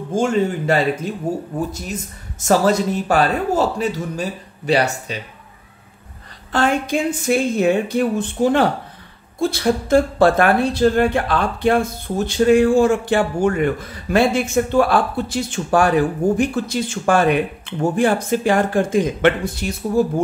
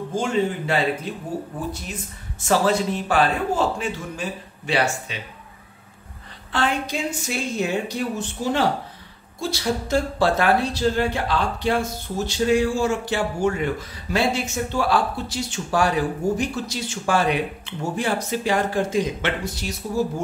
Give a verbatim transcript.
बोल रही हूँ इनडायरेक्टली, वो वो चीज़ समझ नहीं पा रहे, वो अपने धुन में व्यस्त है। आई कैन से हियर कि उसको ना कुछ हद तक पता नहीं चल रहा है कि आप क्या सोच रहे हो और अब क्या बोल रहे हो। मैं देख सकता हूँ आप कुछ चीज़ छुपा रहे हो, वो भी कुछ चीज़ छुपा रहे हैं, वो भी आपसे प्यार करते हैं, बट उस चीज़ को वो बोल